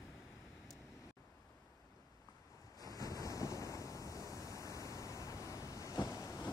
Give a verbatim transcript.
(no speech)